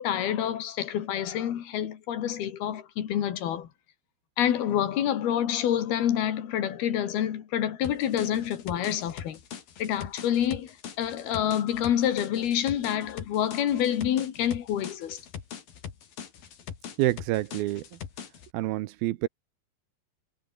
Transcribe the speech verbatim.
tired of sacrificing health for the sake of keeping a job. And working abroad shows them that productivity doesn't productivity doesn't require suffering. It actually uh, uh, becomes a revelation that work and well-being can coexist. Exactly. And once people